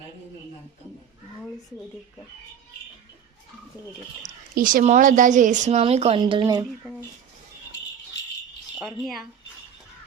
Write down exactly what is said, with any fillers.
ഈശമോൾ എന്താ ജേസുമാമി കൊണ്ടുവരണേ? ഉറങ്ങിയാ?